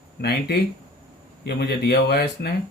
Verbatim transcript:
Ninety, ये मुझे दिया हुआ है इसने।